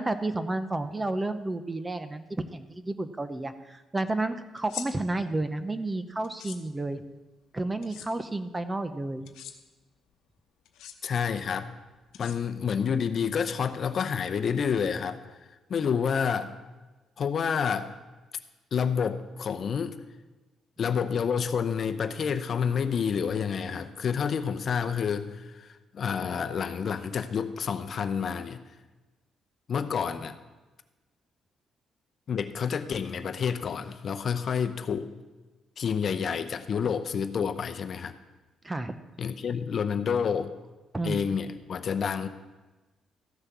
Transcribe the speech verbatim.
ตั้งแต่ปีสองพันสองที่เราเริ่มดูปีแรกนะที่ไปแข่งที่ญี่ปุ่นเกาหลีอ่ะหลังจากนั้นเขาก็ไม่ชนะอีกเลยนะไม่มีเข้าชิงอีกเลยคือไม่มีเข้าชิงไฟนอลอีกเลยใช่ครับมันเหมือนอยู่ดีๆก็ช็อตแล้วก็หายไปดื้อๆเลยครับไม่รู้ว่าเพราะว่าระบบของระบบเยาวชนในประเทศเขามันไม่ดีหรือว่ายังไงครับคือเท่าที่ผมทราบก็คือหลังหลังจากยุคสองพันมาเนี่ยเมื่อก่อนน่ะเด็กเขาจะเก่งในประเทศก่อนแล้วค่อยๆถูกทีมใหญ่ๆจากยุโรปซื้อตัวไปใช่ไหมครับค่ะอย่างเช่นโรนัลโดเองเนี่ยกว่าจะดัง